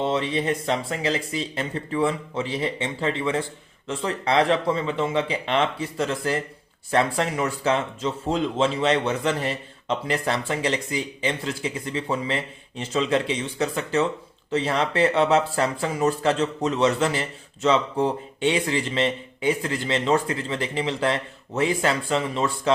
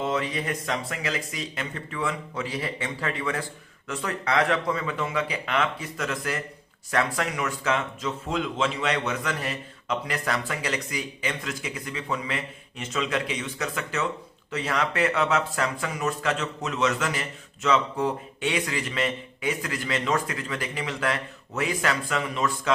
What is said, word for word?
और ये है Samsung Galaxy M fifty one और ये है एम थर्टी वन एस। दोस्तों आज आपको मैं बताऊंगा कि आप किस तरह से सैमसंग नोट्स का जो full one you I version है अपने सैमसंग गैलेक्सी एम सीरीज के किसी भी फोन में इंस्टॉल करके यूज कर सकते हो। तो यहाँ पे अब आप सैमसंग नोट्स का जो फुल वर्जन है जो आपको ए सीरीज में ए सीरीज में नोट सीरीज में देखने मिलता है, वही सैमसंग नोट्स का